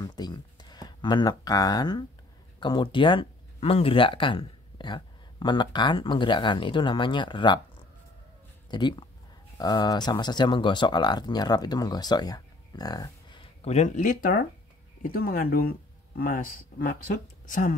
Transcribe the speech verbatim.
penting. Menekan, kemudian menggerakkan, ya. Menekan, menggerakkan itu namanya rub. Jadi e, sama saja menggosok kalau artinya rub itu menggosok ya. Nah, kemudian liter itu mengandung mas maksud sama.